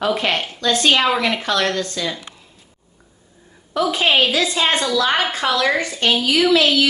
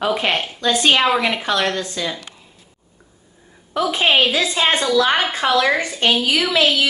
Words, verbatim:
Okay, let's see how we're going to color this in. Okay, this has a lot of colors, and you may use